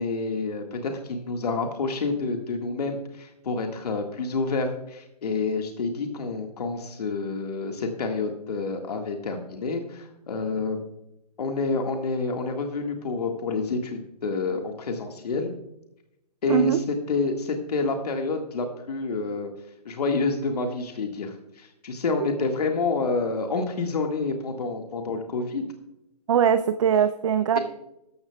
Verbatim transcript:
et heu, peut-être qu'il nous a rapprochés de de nous-mêmes pour être, heu, plus ouverts et je t'ai dit quand quand ce cette période, heu, avait terminé, heu, on est on est on est revenu pour, pour les études, heu, en présentiel et Mhm. c'était c'était la période la plus, heu, joyeuse de ma vie, je vais dire. Tu sais, on était vraiment, heu, emprisonnés pendant pendant le covid. Ouais, c'était, euh, c'était une grave.